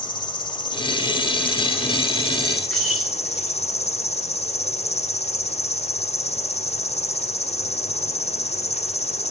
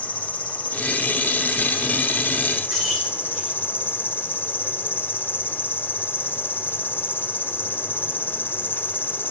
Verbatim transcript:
(no speech)